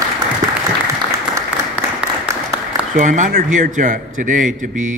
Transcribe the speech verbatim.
So I'm honored here to, today to be